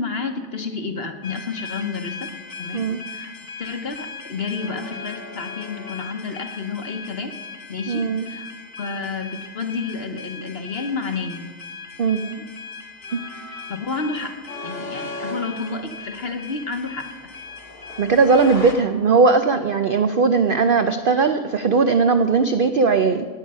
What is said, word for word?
معاها تكتشفي ايه بقى؟ هي اصلا شغاله مدرسه، تمام؟ مم. ترجع جري بقى في خلال ساعتين تكون عامله الاكل اللي هو اي كلام، ماشي؟ مم. وبتودي ال- ال- ال- العيال مع ناني. مم. طب هو عنده حق، يعني يعني هو لو طلقك في الحاله دي عنده حق. ما كده ظلمت بيتها، ما هو اصلا يعني المفروض ان انا بشتغل في حدود ان انا مظلمش بيتي وعيالي.